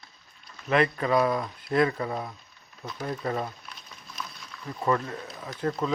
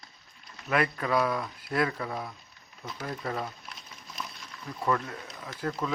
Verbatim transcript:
Like करा, share करा, subscribe करा. खोडले असे कूलर